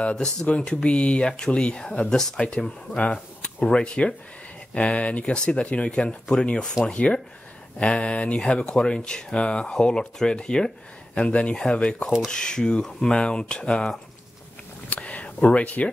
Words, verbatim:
Uh, this is going to be actually uh, this item uh, right here, and you can see that you know you can put in your phone here, and you have a quarter inch uh, hole or thread here, and then you have a cold shoe mount uh, right here.